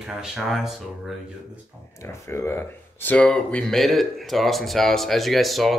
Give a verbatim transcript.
kind of shy, so we're ready to get it this time. I feel that. So we made it to Austin's house. As you guys saw,